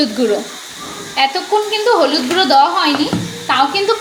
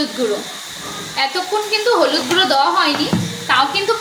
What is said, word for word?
হলুদ গুঁড়ো, এতক্ষণ কিন্তু হলুদ গুঁড়ো দেওয়া হয়নি, তাও কিন্তু